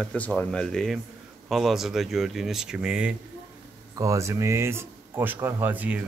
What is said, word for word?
Sağ ol müəllim. Hal-hazırda gördüyünüz kimi qazimiz Qoşqar Hacıyev